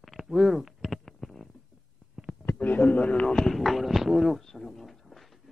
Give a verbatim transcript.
Buyurun. Muhammeden abduhu ve resulüh sallallahu aleyhi ve sellem.